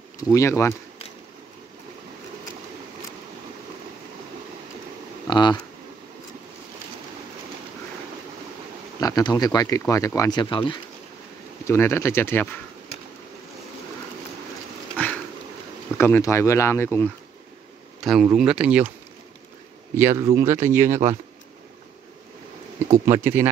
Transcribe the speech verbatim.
túi nha các bạn. À, lát nữa Thông sẽ quay kết quả cho các bạn xem sau nhé. Chỗ này rất là chật hẹp. Cầm điện thoại vừa làm thì cũng thằng cũng rung rất là nhiều. Giờ rung rất là nhiều nha các bạn. Cục mật như thế này